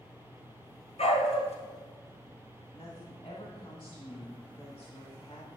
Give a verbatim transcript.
Nothing ever comes to me that's worth having.